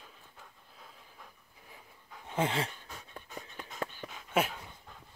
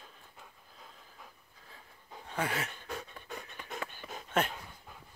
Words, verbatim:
はいはい。